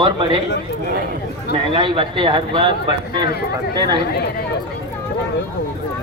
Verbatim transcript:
और बढ़े, महंगाई बढ़ते हर बार बढ़ते हैं तो बढ़ते नहीं।